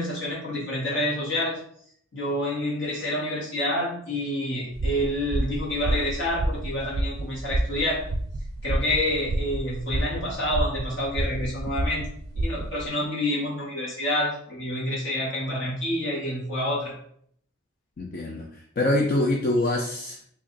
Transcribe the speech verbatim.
conversaciones por diferentes redes sociales. Yo ingresé a la universidad y él dijo que iba a regresar porque iba también a comenzar a estudiar. Creo que eh, fue el año pasado o antepasado que regresó nuevamente. Y no, pero si nos dividimos de universidades, porque yo ingresé acá en Barranquilla y él fue a otra. Entiendo. Pero ¿y tú, y tú has